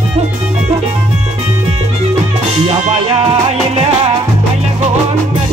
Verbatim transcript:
या बाया आईल्या आईल्या गोंद